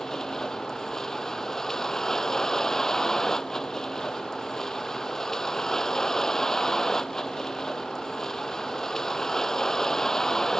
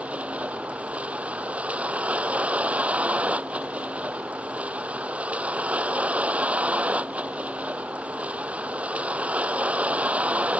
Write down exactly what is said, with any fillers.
(no speech)